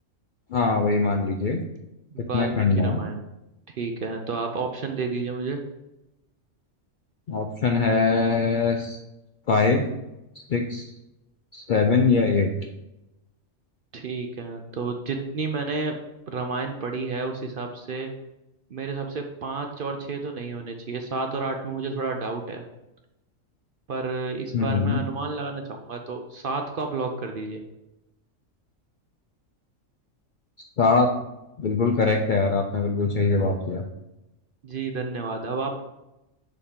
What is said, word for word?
हाँ वही मान लीजिए, उत्तराखंड वाल्मीकि है। रामायण। ठीक है, तो आप ऑप्शन दे दीजिए मुझे। ऑप्शन है फाइव, सिक्स, सेवन या एट। ठीक है, तो जितनी मैंने रामायण पढ़ी है उस हिसाब से मेरे हिसाब से पाँच और छः तो नहीं होने चाहिए, सात और आठ में मुझे थोड़ा डाउट है। पर इस बार मैं हम्म। अनुमान लगाना चाहूंगा, तो सात को आप लॉक कर दीजिए। सात बिल्कुल करेक्ट है यार, आपने बिल्कुल सही जवाब दिया। जी धन्यवाद। अब आप